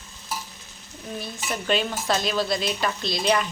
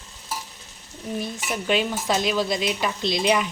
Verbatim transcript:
मी सगळे मसाले वगैरे टाकलेले आहेत.